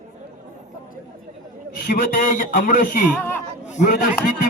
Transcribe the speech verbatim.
शिवतेज अमरोशी विरुद्ध सिद्धी